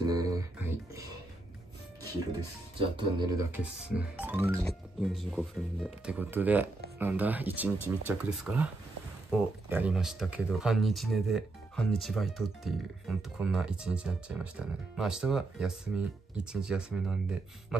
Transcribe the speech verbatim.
ね。はい。黄色です。じゃあ、あとは寝るだけっすね。さんじよんじゅうごふんで。ってことで、なんだ、いちにち密着ですかをやりましたけど、半日寝で、半日バイトっていう、ほんとこんな一日になっちゃいましたね。まあ明日は休み、一日休みなんで、まあ